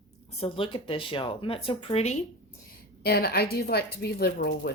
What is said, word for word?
So look at this, y'all. Isn't that so pretty? And I do like to be liberal with